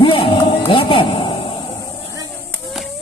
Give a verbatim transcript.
dua delapan.